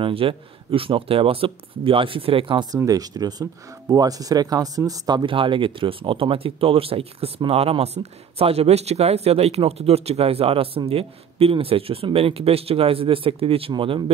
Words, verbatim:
önce üç noktaya basıp Wi-Fi frekansını değiştiriyorsun. Bu Wi-Fi frekansını stabil hale getiriyorsun. Otomatikte olursa iki kısmını aramasın. Sadece beş gigahertz ya da iki nokta dört gigahertz arasın diye birini seçiyorsun. Benimki beş gigahertz'i desteklediği için modemim